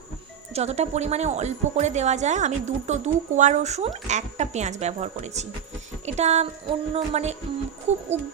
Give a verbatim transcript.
যতটা পরিমাণে অল্প করে দেওয়া যায়, আমি দুটো দু কোয়া রসুন একটা পেঁয়াজ ব্যবহার করেছি। এটা অন্য মানে খুব